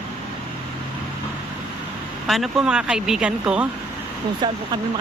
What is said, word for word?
Paano po mga kaibigan ko? Kung saan po kami